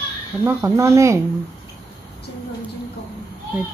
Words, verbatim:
건너 건너네.